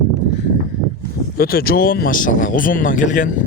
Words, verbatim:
Өтө жоон, машалла, узундан келген.